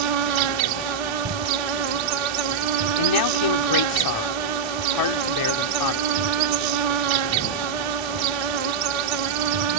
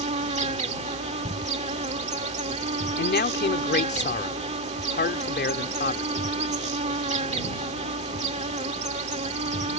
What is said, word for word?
And now came a great sorrow, harder to bear than poverty.